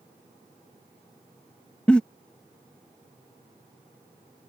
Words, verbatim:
(no speech)